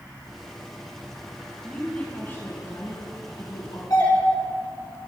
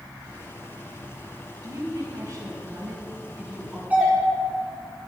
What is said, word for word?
Do you think I should have done it if you